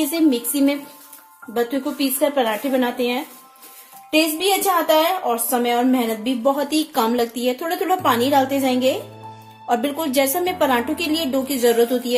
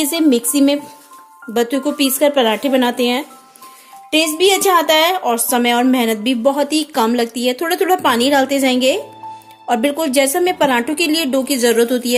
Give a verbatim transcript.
इसे मिक्सी में बथुए को पीसकर पराठे बनाते हैं। टेस्ट भी अच्छा आता है और समय और मेहनत भी बहुत ही कम लगती है। थोड़ा थोड़ा पानी डालते जाएंगे और बिल्कुल जैसा हमें पराठों के लिए डो की जरूरत होती है